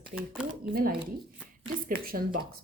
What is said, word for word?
ते to email I D description box